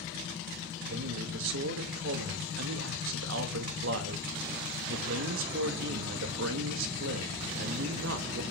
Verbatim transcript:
Then with the sword of Colan and the axe of Alfred Clive, the flames poured in and the brain split, and knew not what